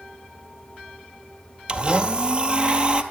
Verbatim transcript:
(no speech)